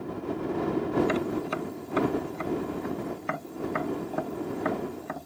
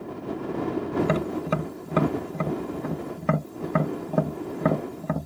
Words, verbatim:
(no speech)